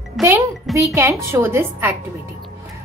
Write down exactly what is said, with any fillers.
then we can show this activity.